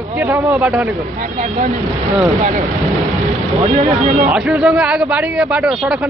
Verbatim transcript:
के ठाउँमा बाटो खनेको हस्पिटलसँग आएको बाढी बाटो सडक